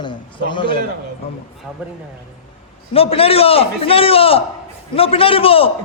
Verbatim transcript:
இன்னும் பின்னாடி வா பின்னாடி வா இன்னும் பின்னாடி போ